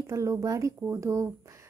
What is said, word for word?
तल्लो बारी कोदो